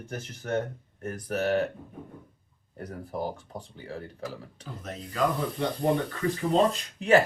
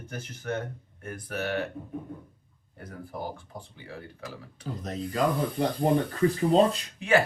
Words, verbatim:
Decius there is uh, is in talks, possibly early development. Oh, there you go. Hopefully that's one that Chris can watch. Yeah.